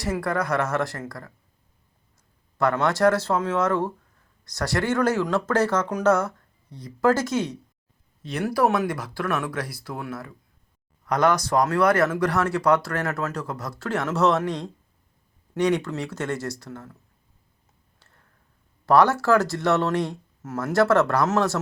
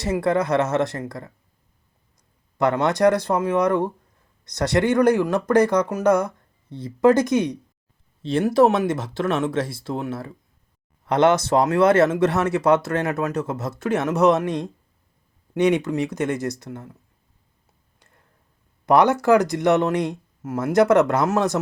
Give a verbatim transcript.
శంకర హరహర శంకర. పరమాచార్య స్వామివారు సశరీరులై ఉన్నప్పుడే కాకుండా ఇప్పటికీ ఎంతోమంది భక్తులను అనుగ్రహిస్తూ ఉన్నారు. అలా స్వామివారి అనుగ్రహానికి పాత్రుడైనటువంటి ఒక భక్తుడి అనుభవాన్ని నేను ఇప్పుడు మీకు తెలియజేస్తున్నాను. పాలక్కాడ్ జిల్లాలోని మంజపర బ్రాహ్మణ